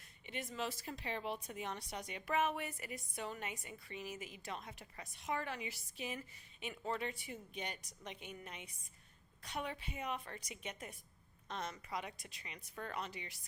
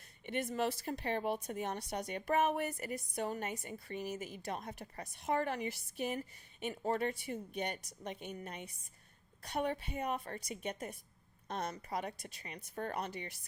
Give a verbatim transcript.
It is most comparable to the Anastasia Brow Wiz. It is so nice and creamy that you don't have to press hard on your skin in order to get like a nice color payoff or to get this um, product to transfer onto your skin.